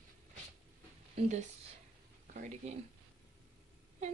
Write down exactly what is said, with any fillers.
this cardigan.